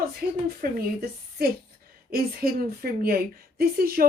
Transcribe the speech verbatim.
What's hidden from you, the Sith is hidden from you. This is your